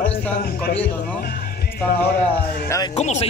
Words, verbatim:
Están corriendo, ¿no? Están ahora... Eh, ¿Cómo se